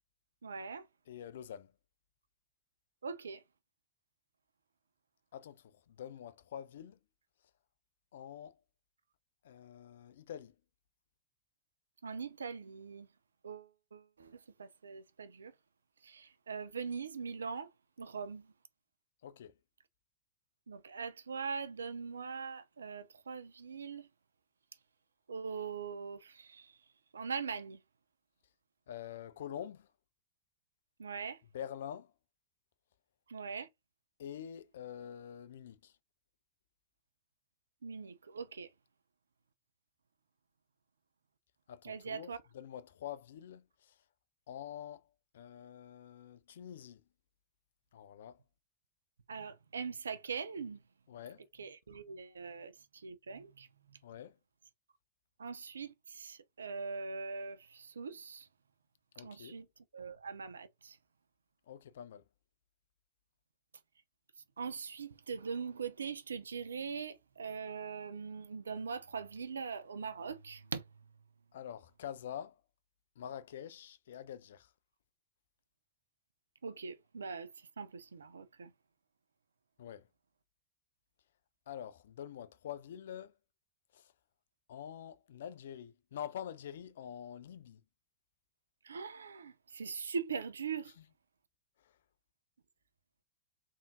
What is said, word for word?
Ouais. et euh, Lausanne. Ok. À ton tour, donne-moi trois villes en euh, Italie. En Italie. Oh, c'est pas, c'est c'est pas dur. Euh, Venise, Milan, Rome. Ok. Donc à toi, donne-moi euh, trois villes au... en Allemagne. Euh, Colombe, Ouais, Berlin ouais. et euh, Munich. Munich, ok. À ton Vas-y, à tour, toi. donne-moi trois villes en euh, Tunisie. Alors là, Alors, M. Saken, ouais, aka euh, City Punk. ouais, Ensuite, euh, Sousse. ok, Ensuite, euh, Amamat. ok, pas mal. Ensuite, de mon côté, je te dirais, euh, donne-moi trois villes au Maroc. Alors, Casa, Marrakech et Agadir. Ok, bah c'est simple aussi, Maroc. Ouais. Alors, donne-moi trois villes en Algérie. Non, pas en Algérie, en Libye. C'est super dur.